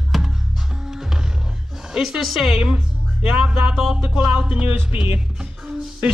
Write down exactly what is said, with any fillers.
It's the same. You have that optical out in U S B.